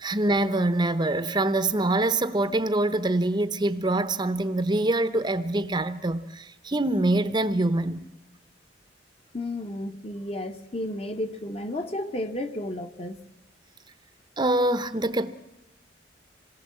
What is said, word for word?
Never, never. From the smallest supporting role to the leads, he brought something real to every character. He made them human. Hmm, yes, he made it human. What's your favorite role of his? Uh, the cap-